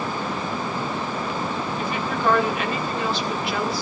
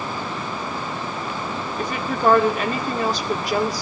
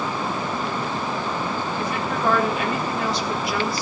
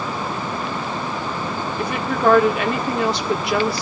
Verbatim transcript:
If it regarded anything else but jealousy,